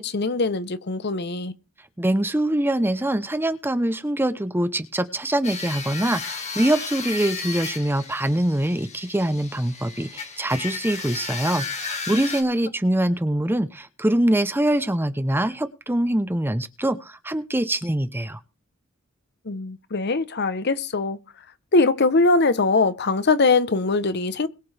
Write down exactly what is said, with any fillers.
진행되는지 궁금해. 맹수 훈련에선 사냥감을 숨겨두고 직접 찾아내게 하거나 위협 소리를 들려주며 반응을 익히게 하는 방법이 자주 쓰이고 있어요. 무리 생활이 중요한 동물은 그룹 내 서열 정학이나 협동 행동 연습도 함께 진행이 돼요. 음, 그래, 잘 알겠어. 근데 이렇게 훈련해서 방사된 동물들이